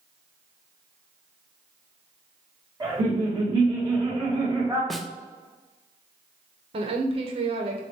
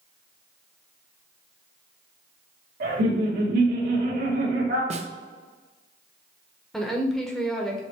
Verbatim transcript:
and unpatriotic